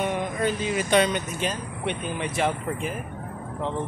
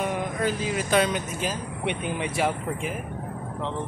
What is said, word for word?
Uh, early retirement again, quitting my job for good. Probably